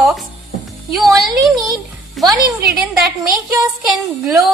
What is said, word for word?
box. You only need one ingredient that make your skin glow